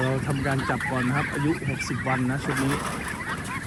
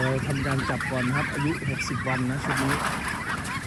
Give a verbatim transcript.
เราทำการจับก่อนครับอายุหกสิบวันนะชุดนี้